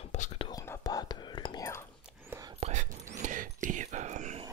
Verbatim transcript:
parce que dehors on n'a pas de lumière. Bref, et euh,